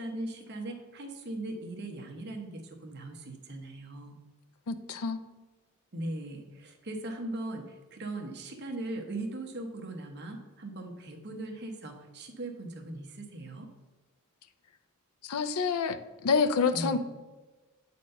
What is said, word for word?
하는 시간에 할 수 있는 일의 양이라는 게 조금 나올 수 있잖아요. 그렇죠. 네. 그래서 한번 그런 시간을 의도적으로나마 한번 배분을 해서 시도해 본 적은 있으세요? 사실 네 네. 그렇죠.